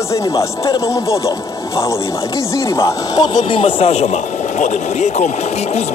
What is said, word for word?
bazenima s termalnom vodom, valovima, gejzirima, podvodnim masažama, vodenom rijekom i uz